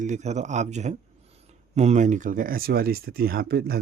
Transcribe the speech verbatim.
लिखा तो आप जो है मुंबई निकल गए, ऐसी वाली स्थिति यहाँ पे लग